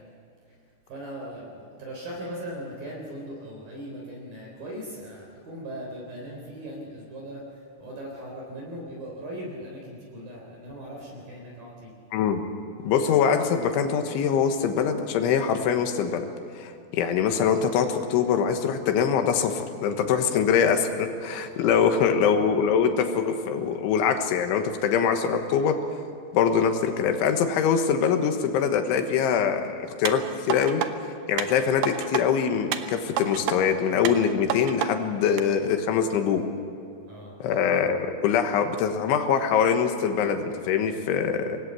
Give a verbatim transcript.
فانا ترشح لي مثلا مكان فندق او اي مكان كويس اكون بنام فيه يعني الاسبوع ده واقدر اتحرك منه وبيبقى قريب من الاماكن دي كلها، لان انا ما اعرفش مكان هناك اقعد فيه. مم. بص، هو انسب مكان تقعد فيه هو وسط البلد، عشان هي حرفيا وسط البلد. يعني مثلا لو انت تقعد في اكتوبر وعايز تروح التجمع ده سفر، ده انت تروح اسكندريه اسهل. لو لو لو انت في في- والعكس، يعني لو انت في التجمع عايز تروح اكتوبر برضه نفس الكلام. فانسب حاجه وسط البلد. وسط البلد هتلاقي فيها اختيارات كتير قوي، يعني هتلاقي فنادق كتير قوي من كافه المستويات، من اول نجمتين لحد خمس نجوم. اه. آه، كلها حو- بتتمحور حوالين وسط البلد، انت فاهمني؟ في